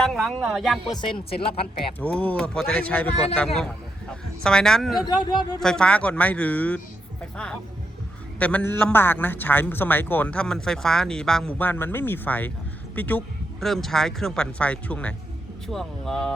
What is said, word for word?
ตั้งหลังย่างเปอร์เซ็นต์เสร็จละพันแปดโอ้พอจะได้ใช้ไปก่อนตามงบสมัยนั้นไฟฟ้าก่อนไหมหรือไฟฟ้าแต่มันลำบากนะใช้สมัยก่อนถ้ามันไฟฟ้านี่บางหมู่บ้านมันไม่มีไฟพี่จุ๊กเริ่มใช้เครื่องปั่นไฟช่วงไหนช่วง